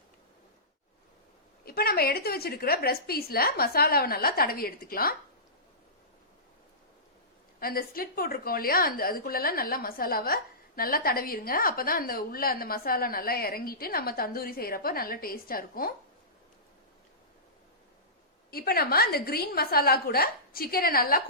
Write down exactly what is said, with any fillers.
இப்ப நம்ம எடுத்து வச்சிருக்கிற பிரஸ்ட் பீஸ்ல மசாலாவை நல்லா தடவி எடுத்துக்கலாம். அந்த ஸ்லிட் போட்டிருக்கோம் இல்லையா, அந்த அதுக்குள்ள நல்லா மசாலாவை நல்லா தடவிடுங்க. அப்பதான் அந்த உள்ள அந்த மசாலா நல்லா இறங்கிட்டு நம்ம தந்தூரி செய்யறப்ப நல்ல டேஸ்டா இருக்கும். இப்ப நம்ம அந்த கிரீன் மசாலா கூட சிக்கனை நல்லா